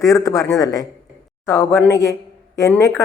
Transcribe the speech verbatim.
തീർത്ത് പറഞ്ഞതല്ലേ. സൗപർണികെ, എന്നേക്കാൾ